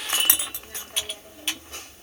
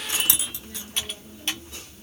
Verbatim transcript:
(no speech)